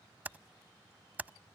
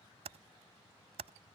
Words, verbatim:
(no speech)